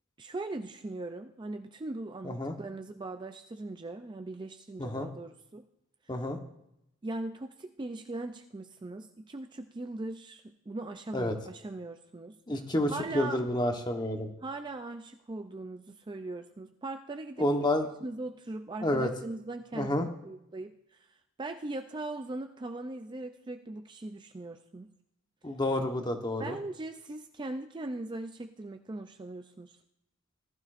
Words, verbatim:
Şöyle düşünüyorum. Hani bütün bu Aha, anlattıklarınızı bağdaştırınca, yani birleştirince daha aha, doğrusu. aha. Yani toksik bir ilişkiden çıkmışsınız. İki buçuk yıldır bunu aşamıyor, Evet. aşamıyorsunuz. İki buçuk yıldır Hala bunu aşamıyorum. hala aşık olduğunuzu söylüyorsunuz. Parklara gidip tek Ondan başınıza oturup evet. arkadaşlarınızdan kendinizi Aha. soyutlayıp belki yatağa uzanıp tavanı izleyerek sürekli bu kişiyi düşünüyorsunuz. Doğru, bu da doğru. Bence siz kendi kendinize acı çektirmekten hoşlanıyorsunuz.